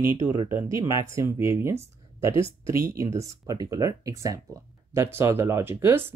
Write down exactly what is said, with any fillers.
need to return the maximum variance, that is three in this particular example. That's all the logic is.